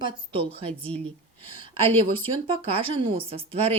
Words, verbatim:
пад стол хадзілі. Але вось ён пакажа носа стварэнню